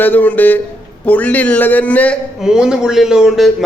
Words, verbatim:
ആയതുകൊണ്ട് പുള്ളി ഉള്ളത് തന്നെ മൂന്ന് പുള്ളി ഉള്ളതുകൊണ്ട്